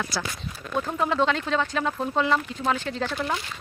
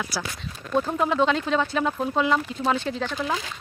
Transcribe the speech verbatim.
আচ্ছা, প্রথম তো আমরা দোকানে খুঁজে পাচ্ছিলাম না, ফোন করলাম, কিছু মানুষকে জিজ্ঞাসা করলাম,